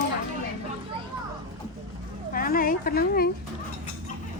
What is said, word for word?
Paano na eh? Paano na eh?